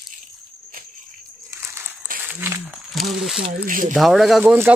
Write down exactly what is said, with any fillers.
धावड़ा का गोंद का